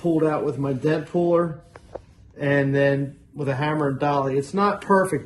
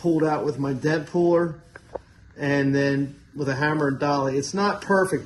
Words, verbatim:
pulled out with my dent puller and then with a hammer and dolly. It's not perfect.